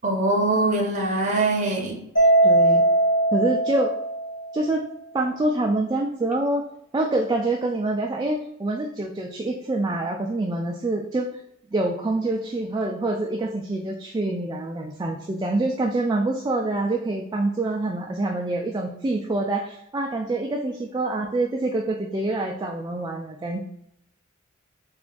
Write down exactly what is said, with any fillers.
哦，原来，对，可是就就是帮助他们这样子哦，然后跟感觉跟你们比较像，因为我们是久久去一次嘛，然后可是你们呢是就有空就去，或者或者是一个星期就去然后两三次这样，就感觉蛮不错的啊，就可以帮助到他们，而且他们也有一种寄托在啊，感觉一个星期过啊，这这些哥哥姐姐又来找我们玩了这样。